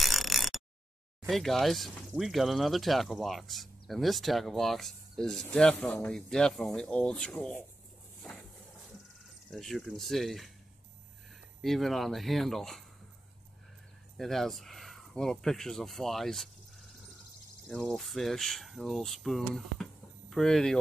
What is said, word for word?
Hey guys, we got another tackle box, and this tackle box is definitely, definitely old school. As you can see, even on the handle, it has little pictures of flies and a little fish and a little spoon. Pretty old.